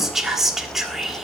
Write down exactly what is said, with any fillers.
It's just a dream.